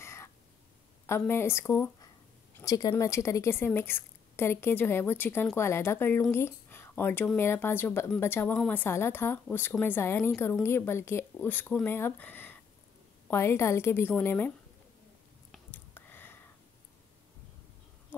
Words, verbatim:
अब मैं इसको चिकन में अच्छी तरीके से मिक्स करके जो है वो चिकन को अलहदा कर लूँगी। और जो मेरे पास जो बचा हुआ मसाला था उसको मैं ज़ाया नहीं करूँगी, बल्कि उसको मैं अब ऑयल डाल के भिगोने में